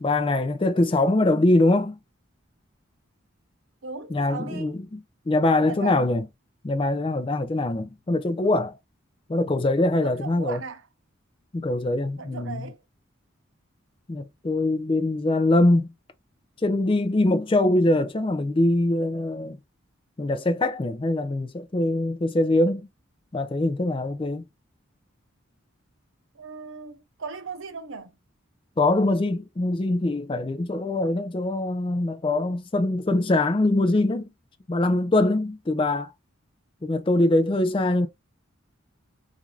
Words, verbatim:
Ba ngày nữa, thế thứ sáu mới bắt đầu đi đúng không? Đúng, thứ nhà sáu đi. nhà bà là Bây chỗ giờ nào nhỉ? Nhà bà đang ở đang ở chỗ nào nhỉ? Không là chỗ cũ à? Có là Cầu Giấy đấy hay ở là chỗ chỗ khác cũ rồi? bạn ạ. Cầu Giấy à? Ở Ừ. chỗ đấy. Nhà tôi bên Gia Lâm. Trên đi đi Mộc Châu bây giờ chắc là mình đi ờ, mình đặt xe khách nhỉ hay là mình sẽ thuê thuê xe riêng? Bà thấy hình thức nào ok? Ừm, có limousine không nhỉ? Có limousine. Limousine thì phải đến chỗ ấy đấy, chỗ mà có phân phân sáng limousine đấy, ba lăm Nguyễn Tuân đấy. Từ bà từ nhà tôi đi đấy hơi xa nhưng